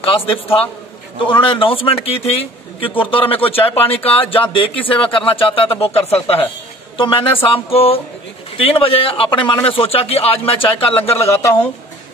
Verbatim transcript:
विकास दिवस था तो उन्होंने अनाउंसमेंट की थी कि गुरुद्वारा में कोई चाय पानी का जहाँ देह की सेवा करना चाहता है तो वो कर सकता है। तो मैंने शाम को तीन बजे अपने मन में सोचा कि आज मैं चाय का लंगर लगाता हूँ